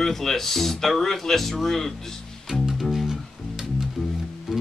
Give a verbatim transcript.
Ruthless. The Ruthless Rudes.